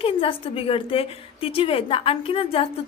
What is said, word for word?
आणखीन जास्त बिघडते, तिची वेदना आणखीनच जास्त